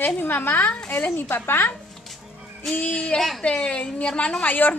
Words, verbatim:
Es mi mamá, él es mi papá y este mi hermano mayor.